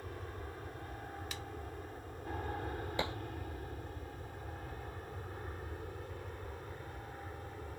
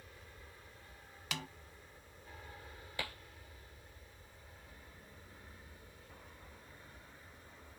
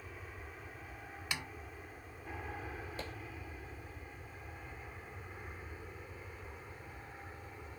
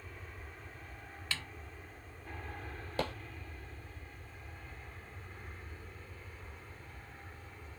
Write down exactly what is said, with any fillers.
(no speech)